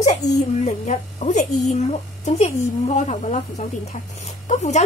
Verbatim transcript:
好似二五零一，好似二五，總之係二五開頭嘅啦。扶手電梯，個扶手